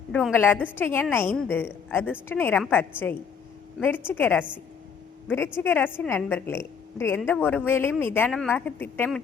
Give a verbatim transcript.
உங்கள் அதிர்ஷ்ட எண் ஐந்து, அதிர்ஷ்ட நிறம் பச்சை. விருச்சிக ராசி. விருச்சிக ராசி நண்பர்களே, இன்று எந்த ஒரு வேலையும் நிதானமாக திட்டமிட்டு